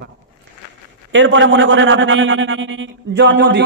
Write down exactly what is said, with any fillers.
এরপরে মনে করেন আপনি জন্মদিন,